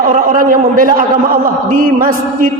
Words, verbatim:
orang-orang yang membela agama Allah di masjid